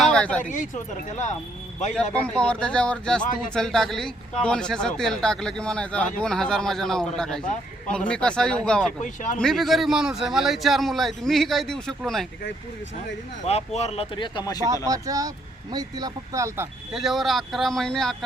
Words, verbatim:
सांगायसाठी त्या पंपावर त्याच्यावर जास्त उचल टाकली, दोनशेचं तेल टाकलं की म्हणायचं दोन हजार माझ्या नावावर टाकायचे. मग मी कसा येऊ गावाकडे? मी बी गरीब माणूस आहे, मलाही चार मुलं आहेत, मीही काही देऊ शकलो नाही. बाप वारला तर एका बापाच्या मैतीला फक्त आलता, त्याच्यावर अकरा महिने अकरा